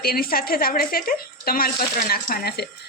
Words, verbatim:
તેની સાથે જ આપણે છે તે તમાલપત્ર નાખવાના છે।